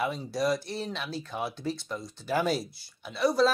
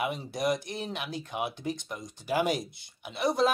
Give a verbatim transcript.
allowing dirt in and the card to be exposed to damage. An overlap